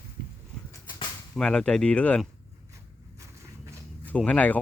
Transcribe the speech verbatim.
แม่เราใจดีเหลือเกินถุงข้างในเขา